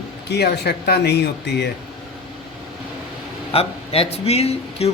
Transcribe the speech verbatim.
की आवश्यकता नहीं होती है। अब एच बी क्यूब